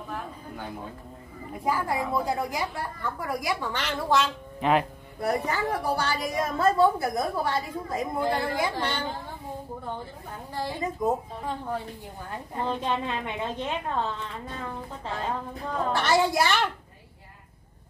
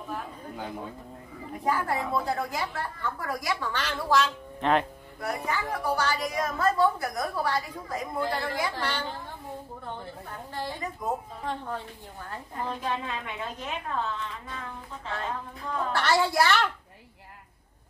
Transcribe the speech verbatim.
Này mỗi. Sáng ta đi mua cho đôi dép đó, không có đôi dép mà mang nữa Quang. Rồi. Rồi sáng đó cô ba đi mới bốn giờ rưỡi cô ba đi xuống tiệm mua cho đôi dép mang. Nó mua bộ đồ cho bạn đi. Cái cuộc. Thôi đi về ngoại. Mua cho anh hai mày đôi dép đó, anh không có tệ không có. Không tệ hả dạ?